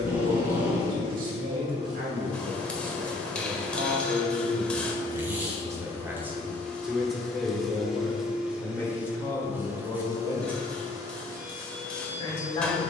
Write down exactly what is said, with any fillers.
to interfere with their work and make it harder for them to work. And to land